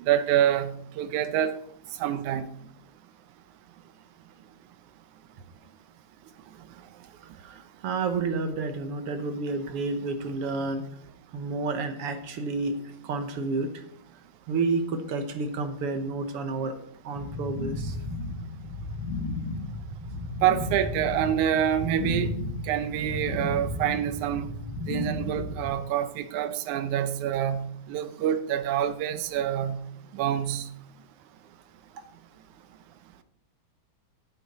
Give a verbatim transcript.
that uh, together sometime. I would love that, you know, that would be a great way to learn more and actually contribute. We could actually compare notes on our on progress. Perfect, uh, and uh, maybe can we uh, find some reasonable uh, coffee cups and that's uh, look good that always uh, bounce.